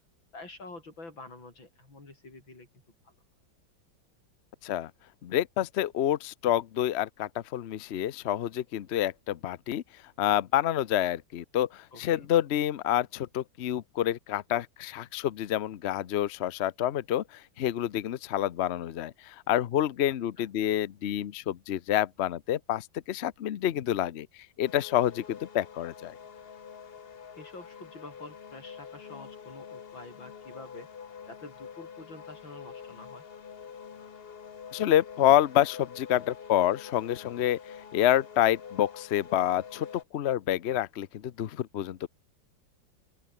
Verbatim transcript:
তাই সহজ উপায়ে বানানো যায় এমন রেসিপি দিলে কিন্তু ভালো। আচ্ছা, ব্রেকফাস্টে ওটস, টক দই আর কাটা ফল মিশিয়ে সহজে কিন্তু একটা বাটি আ বানানো যায় আরকি। তো ওকে। সেদ্ধ ডিম আর ছোট কিউব করে কাটা শাকসবজি যেমন গাজর, শসা, টমেটো এগুলো দিয়ে কিন্তু সালাদ বানানো যায়। আর হোল গ্রেইন রুটি দিয়ে ডিম, সবজির র‍্যাপ বানাতে পাঁচ থেকে সাত মিনিটই কিন্তু লাগে। এটা সহজে কিন্তু প্যাক করা যায়। এসব সবজি বা ফল ফ্রেশ রাখার সহজ কোনো উপায় বা কিভাবে যাতে দুপুর পর্যন্ত আসলে নষ্ট না হয়? আসলে ফল বা সবজি কাটার পর সঙ্গে সঙ্গে এয়ার টাইট বক্সে বা ছোট কুলার ব্যাগে রাখলে কিন্তু দুপুর পর্যন্ত